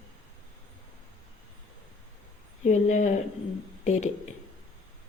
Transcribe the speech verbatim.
ಇವೆಲ್ಲ ಡೇರಿ